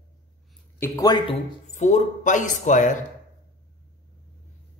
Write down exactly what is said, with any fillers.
equal to four pi square